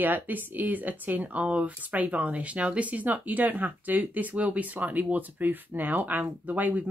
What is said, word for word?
Here, this is a tin of spray varnish. Now this is not, you don't have to, this will be slightly waterproof now, and the way we've